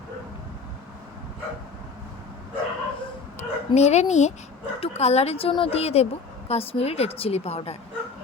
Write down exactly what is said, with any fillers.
নেড়ে নিয়ে একটু কালারের জন্য দিয়ে দেব কাশ্মীরি রেড চিলি পাউডার।